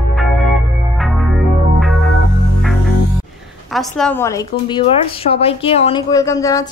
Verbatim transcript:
আসসালামু আলাইকুম ভিউয়ার্স, সবাইকে অনেক ওয়েলকাম জানাচ্ছি